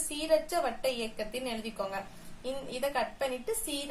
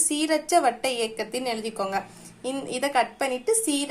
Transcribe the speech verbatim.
சீரற்ற வட்ட இயக்கத்தின் எழுதிக்கோங்க. இதை கட் பண்ணிட்டு சீர